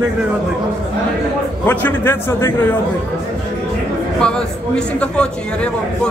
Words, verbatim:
da igraju odbojku? Hoće li djeca da igraju odbojku? Pa mislim da hoće, jer evo